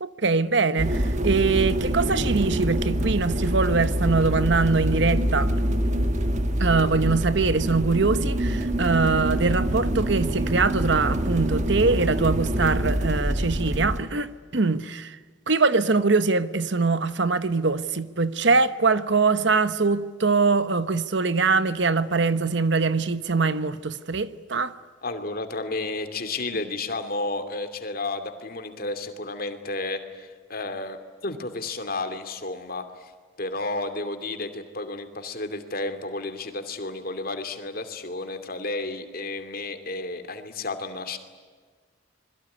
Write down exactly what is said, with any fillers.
Ok, bene. E che cosa ci dici? Perché qui i nostri follower stanno domandando in diretta, eh, vogliono sapere, sono curiosi, eh, del rapporto che si è creato tra appunto te e la tua co-star, eh, Cecilia. Qui voglio- sono curiosi e, e sono affamati di gossip. C'è qualcosa sotto, eh, questo legame che all'apparenza sembra di amicizia, ma è molto stretta? Allora, tra me e Cecile, diciamo, eh, c'era dapprima un interesse puramente eh, professionale, insomma, però devo dire che poi con il passare del tempo, con le recitazioni, con le varie scene d'azione, tra lei e me eh, ha iniziato a nascere